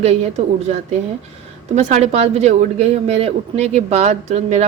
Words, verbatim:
गई है तो उठ जाते हैं। तो मैं साढ़े पाँच बजे उठ गई और मेरे उठने के बाद तुरंत मेरा